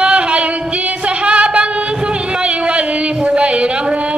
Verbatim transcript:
يلقي سحابا ثم يولف بينه